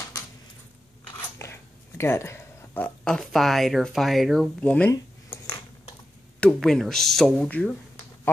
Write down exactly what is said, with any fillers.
We got a, a fighter, fighter woman. The Winter Soldier.